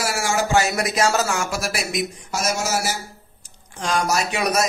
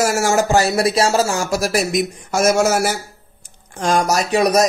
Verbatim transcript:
തന്നെ നമ്മുടെ primary camera നാൽപ്പത്തെട്ട് എം ബിയും അതേപോലെ തന്നെ ബാക്കിയുള്ളത്